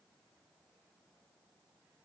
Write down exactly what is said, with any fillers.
(no speech)